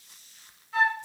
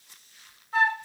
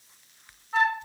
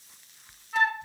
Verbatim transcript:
(no speech)